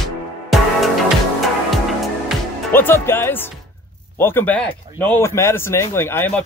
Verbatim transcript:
What's up, guys? Welcome back. Noah with Madison Angling. I am up